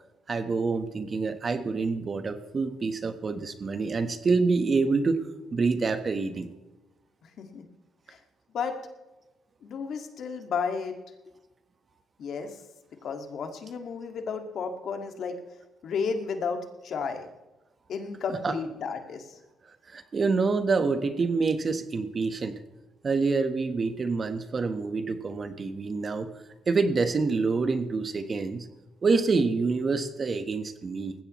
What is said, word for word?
I go home thinking that I couldn't bought a full pizza for this money and still be able to breathe after eating. But do we still buy it? Yes, because watching a movie without popcorn is like rain without chai. Incomplete, that is. You know, the O T T makes us impatient. Earlier, we waited months for a movie to come on T V. Now, if it doesn't load in two seconds, why is the universe against me?